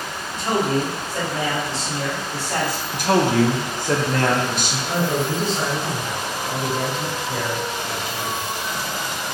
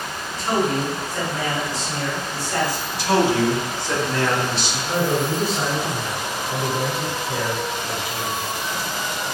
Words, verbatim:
told you, said the man of the sneer, the sass. I told you, said the man of the sneer. However, we decided to know, and we went to care.